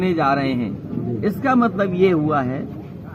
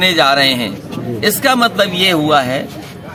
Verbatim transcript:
जा रहे हैं। इसका मतलब ये हुआ है